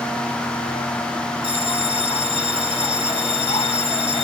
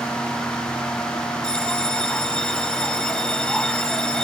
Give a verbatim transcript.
(no speech)